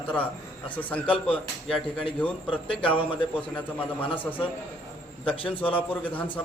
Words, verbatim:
असं संकल्प या ठिकाणी घेऊन प्रत्येक गावामध्ये पोहोचण्याचं माझं मानस असं दक्षिण सोलापूर विधानसभा